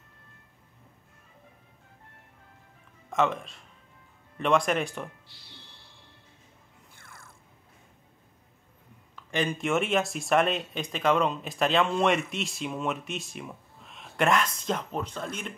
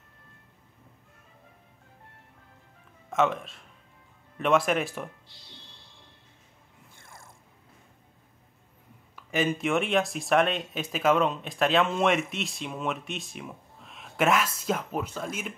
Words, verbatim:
A ver. Le voy a hacer esto. En teoría, si sale este cabrón, estaría muertísimo, muertísimo. Gracias por salir.